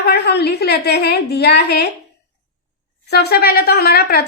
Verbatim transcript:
पर हम लिख लेते हैं दिया है। सबसे पहले तो हमारा प्रथम